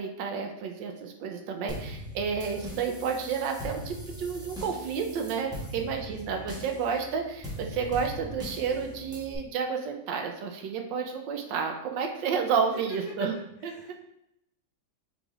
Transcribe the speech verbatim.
tarefas e essas coisas também, eh, isso daí pode gerar até um tipo de um de um conflito, né, porque imagina, você gosta você gosta do cheiro de de água sanitária, sua filha pode não gostar, como é que você resolve isso?